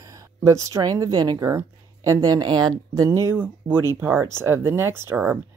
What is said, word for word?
But strain the vinegar and then add the new woody parts of the next herb